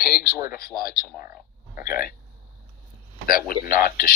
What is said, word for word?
pigs were to fly tomorrow, okay, that would not destroy